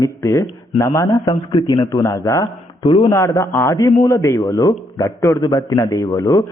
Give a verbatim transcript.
myth ನಮನ ಸಂಸ್ಕೃತಿನ ತೂನಾಗ ತುಳುನಾಡದ ಆದಿಮೂಲ ದೈವಲು ಗಟ್ಟೊಡ್ದು ಬತ್ತಿನ ದೈವಲು